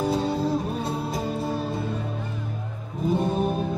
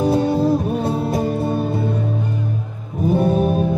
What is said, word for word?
(no speech)